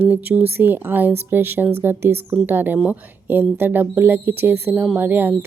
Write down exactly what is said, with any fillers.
చూసి ఆ ఇన్స్పిరేషన్స్గా తీసుకుంటారేమో. ఎంత డబ్బులకి చేసినా మరి అంత